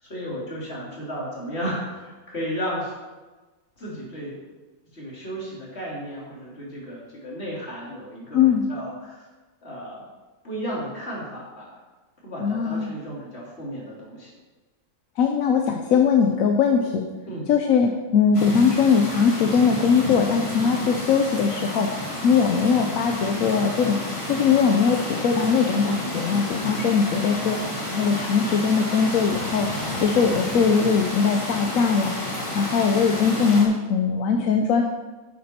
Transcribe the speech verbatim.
所以我就想知道怎么样可以让自己对这个休息的概念，或者对这个这个内涵有一个比嗯。较呃不一样的看法吧，不把它当成哦。一种比较负面的东西。哎，那我想先问你一个问题，就嗯。是，嗯，比方说你长时间的工作，但从来不休息的时候，你有没有发觉过这种就是你有没有体会到那种感觉呢？比方说你觉得说，那个长时间的工作以后，其实我的注意力已经在下降了，然后我已经不能，嗯，完全专